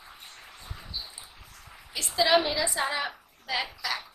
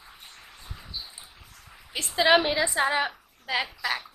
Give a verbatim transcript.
इस तरह मेरा सारा बैग पैक